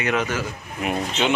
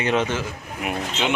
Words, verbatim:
ಆಗಿರೋದು ಜೂನ್